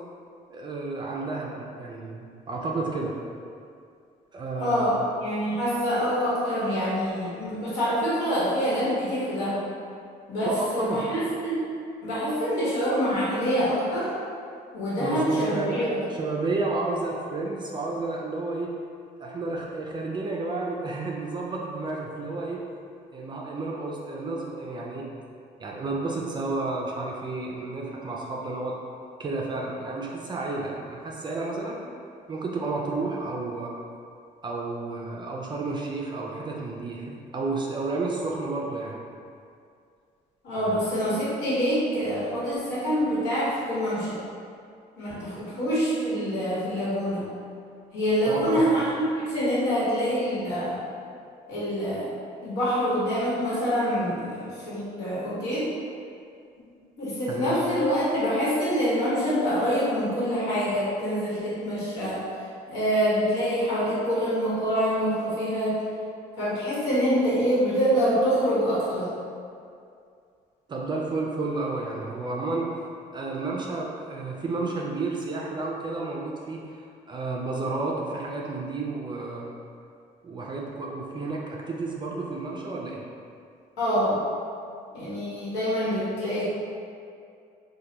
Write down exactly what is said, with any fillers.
آه، عندها يعني، اعتقد كده. اه آه، يعني حاسة اه اكتر يعني، بس على فكرة فيها جانب كتير في دهب. اه بس طبعا. بحس بحس ان شرم عائلية اكتر ودهب بالظبط. شبابية اكتر. شبابيه وعاوزه فريندز، وعاوزه اللي هو ايه، احنا رخ... خارجين يا جماعه ن- نظبط الدماغ في اللي هو ايه، ن- نرقص نظ... يعني ايه، يعني نتبسط سوا، مش عارف ايه، نضحك مع اصحابنا، نقعد كده فعلا يعني. مش حاسسها عيله يعني، انا حاسس عيله مثلا ممكن تبقى مطروح، او او او شرم الشيخ، او الحتت من دي، حتت او س- او العين السخنه برضو يعني. اه بس نصيبتي ليك، خد السكن بتاعك في الممشى، ما تاخدهوش في ال- في اللاجونة. هي اللاجونة اه احلى، بحيث ان انت هتلاقي ال ال البحر قدامك مثلا في الاوتيل. بس في تمام. نفس الوقت بحس ان الممشى انت قريب من كل حاجة، بتنزل تتمشى، آه، بتلاقي حواليك كل المطاعم والكافيهات، فبتحس ان انت ايه، بتقدر تخرج اكتر. طب ده الفل فل قوي يعني. هو عموما آه، الممشى، آه، في ممشى كبير سياحي بقى وكده، وموجود فيه آه، بازارات، وفي حاجات من دي و- وحاجات كو- وفي هناك اكتيفيتيز برضو في الممشى ولا ايه؟ اه يعني دايما بتلاقي